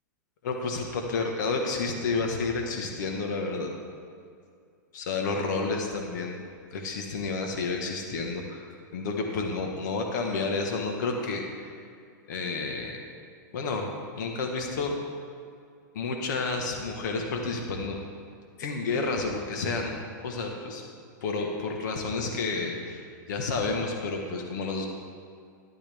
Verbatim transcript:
Pero pues el patriarcado existe y va a seguir existiendo, la verdad. O sea, los roles también existen y van a seguir existiendo. Siento que pues no, no va a cambiar eso, no creo que... eh, bueno, nunca has visto muchas mujeres participando en guerras o lo que sea, ¿no? O sea, pues por, por razones que ya sabemos, pero pues como los